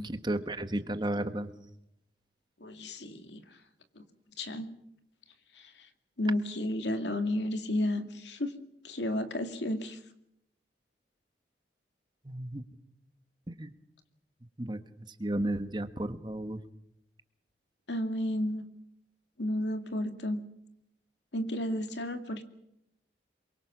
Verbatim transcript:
Poquito de perecita, la verdad. Uy, sí, pucha, no quiero ir a la universidad, quiero vacaciones. Vacaciones ya, por favor. Amén, no soporto. Mentiras, es charro por